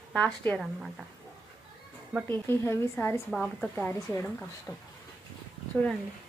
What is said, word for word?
Last year అనమాట. But ఈ heavy saris బాబుతో క్యారీ చేయడం కష్టం. చూడండి